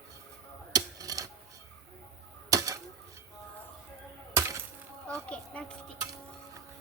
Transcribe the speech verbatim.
Okay, next.